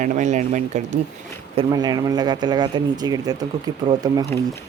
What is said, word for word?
Landmine landmine कर दूँ, फिर मैं लैंडमाइन लगाते लगाते नीचे गिर जाता हूँ क्योंकि प्रो तो मैं हूँ ही।